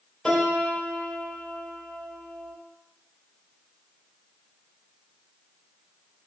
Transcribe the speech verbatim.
(no speech)